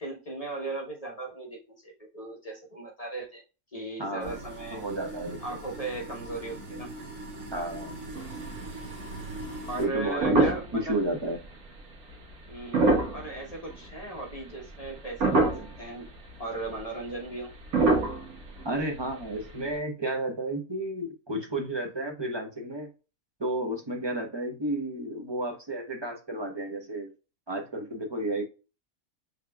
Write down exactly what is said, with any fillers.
फिर फ़िल्में वग़ैरह भी ज़्यादा नहीं देखनी चाहिए क्योंकि जैसा तुम बता रहे थे कि ज़्यादा हाँ, समय तो हो जाता है देखिए। आँखों पे कमज़ोरी होती है ना? हाँ। और ये तो बहुत क्या बड़ा इश्यू हो मतलब जाता है। हुँ, और ऐसे कुछ है हॉबी जिसमें पैसे कमा सकते हैं और मनोरंजन भी हो? अरे हाँ, इसमें क्या रहता है कि कुछ-कुछ रहता है फ्रीलांसिंग में, तो उसमें क्या रहता है कि वो आपसे ऐसे टास्क करवाते हैं जैसे आजकल तो देखो एआई